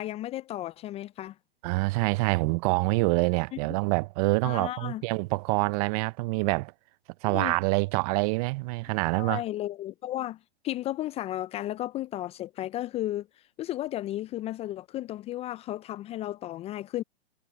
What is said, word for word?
ยังไม่ได้ต่อใช่ไหมคะอ่าใช่ใช่ผมกองไว้อยู่เลยเนี่ยอืมเดี๋ยวต้องแบบเออต้ออ่งเราต้องเตรียมาอุปกรณ์อะไรไหมครับต้องมีแบบสสว่านอะไรเจาะอะไรไหมไม่ขนาดนั้นใช่มั้งเลยเพราะว่าพิมพ์ก็เพิ่งสั่งมาเหมือนกันแล้วก็เพิ่งต่อเสร็จไปก็คือรู้สึกว่าเดี๋ยวนี้คือมันสะดวกขึ้นตรงที่ว่าเขาทำให้เราต่อง่ายขึ้น